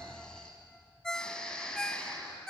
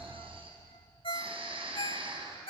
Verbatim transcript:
(no speech)